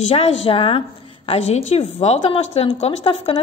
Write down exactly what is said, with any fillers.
Já já a gente volta mostrando como está ficando